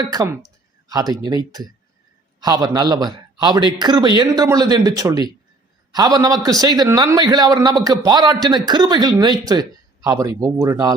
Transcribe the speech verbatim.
இரக்கம் அதை நினைத்து அவர் நல்லவர், அவருடைய கிருபை என்றும் உள்ளது என்று சொல்லி அவர் நமக்கு செய்த நன்மைகளை, அவர் நமக்கு பாராட்டின கிருபைகள் நினைத்து அவரை ஒவ்வொரு நாள்